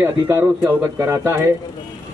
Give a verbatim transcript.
अधिकारों से अवगत कराता है।